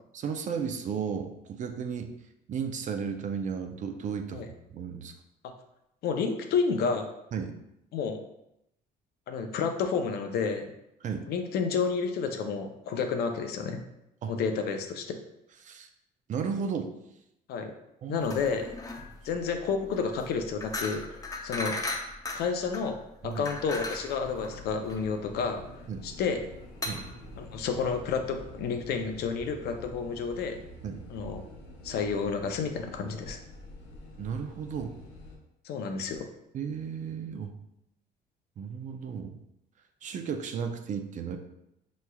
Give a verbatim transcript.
そのサービスを顧客に認知されるためにはど、どういったことがはい。あるんですか？あ、もうリンクトインが、はい、もう、あれなんでプラットフォームなので、はい。リンクトイン上にいる人たちがもう顧客なわけですよね。もうあ、データベースとして。なるほど。はい。なので、全然広告とかかける必要なく、その、会社のアカウントを私がアドバイスとか運用とかはい、して、はい、あのそこのプラット、リンクトイン上にいるプラットフォーム上で、はい。あの、採用を促すみたいな感じです。なるほど。そうなんですよ。えー、あ、なるほど。集客しなくていいっていうのは、